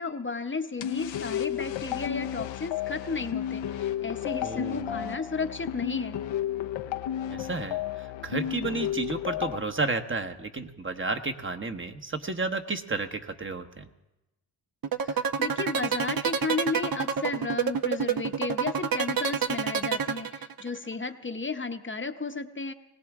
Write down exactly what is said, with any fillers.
उबालने से भी सारे बैक्टीरिया या टॉक्सिन्स खत्म नहीं होते। ऐसे हिस्से को खाना सुरक्षित नहीं है। ऐसा है। घर की बनी चीजों पर तो भरोसा रहता है, लेकिन बाजार के खाने में सबसे ज्यादा किस तरह के खतरे होते हैं? देखिए, बाजार के खाने में अक्सर रंग, प्रिजर्वेटिव या फिर केमिकल्स मिलाए जाते हैं जो सेहत के लिए हानिकारक हो सकते हैं।